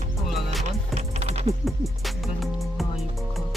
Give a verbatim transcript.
Wala naman. Galing ng hayop ka.